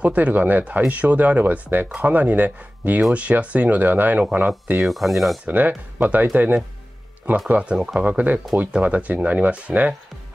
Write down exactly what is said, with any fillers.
ホテルがね、対象であればですね、かなりね、利用しやすいのではないのかなっていう感じなんですよね。まあ大体ね、まあくがつの価格でこういった形になりますしね。